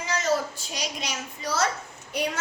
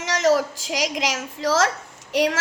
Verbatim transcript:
લોટ છે gram floor, એમાં